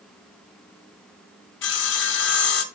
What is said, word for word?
(no speech)